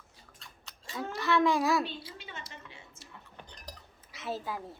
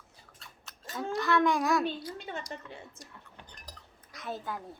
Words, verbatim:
하면은 현미도 갖다 드려야지. 달달해요.